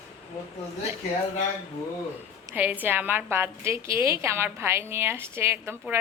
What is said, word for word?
এই যে আমার বার্থডে কেক আমার ভাই নিয়ে আসছে, একদম পুরো